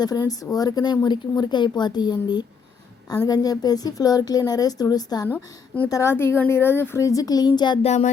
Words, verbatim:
Friends ఊరికనే మురికి మురికి అయిపోతాయండి, అందుకని చెప్పేసి ఫ్లోర్ క్లీనర్ వేసి తుడుస్తాను. ఇంక తర్వాత ఇదిగోండి ఈరోజు ఫ్రిడ్జ్ క్లీన్ చేద్దామని